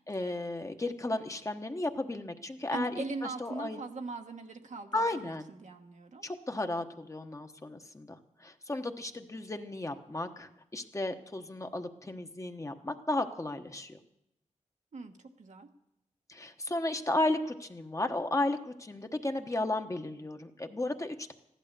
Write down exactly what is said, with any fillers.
Eee, geri kalan işlemlerini yapabilmek. Çünkü Hani, eğer ilk elinin başta o altında ay fazla malzemeleri kaldırabilmek Aynen. için diye anlıyorum. Çok daha rahat oluyor ondan sonrasında. Sonra da, işte, düzenini yapmak, işte, tozunu alıp temizliğini yapmak daha kolaylaşıyor. Hımm, çok güzel. Sonra, işte, aylık rutinim var. O aylık rutinimde de gene bir alan belirliyorum. E, bu arada üç